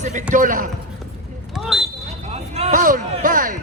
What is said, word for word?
Si Medjola. Foul by